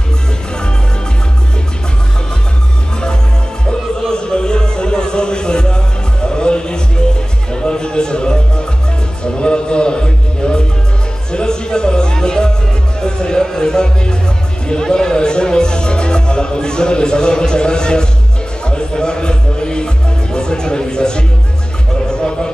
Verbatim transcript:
Saludar a toda la gente que hoy se nos cita para disfrutar de este gran remate y el cual agradecemos a la Comisión del Desarrollo. Muchas gracias a este barrio que hoy nos ha hecho la invitación para formar parte